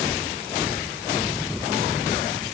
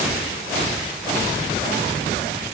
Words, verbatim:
(no speech)